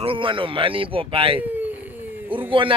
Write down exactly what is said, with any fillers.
Rumano mani po pai. Urgona